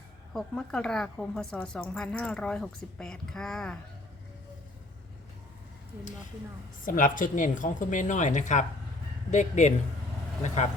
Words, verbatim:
หกมกราคมพศสองพันห้าร้อยหกสิบแปดค่ะสำหรับชุดเน้นของคุณแม่น้อยนะครับเด็กเด่นนะครับ